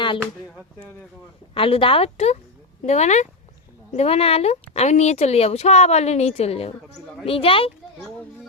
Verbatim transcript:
আলু আলু দাও একটু, দেবো না দেবো না আলু? আমি নিয়ে চলে যাবো, সব আলু নিয়ে চলে যাবো, নিয়ে যাই।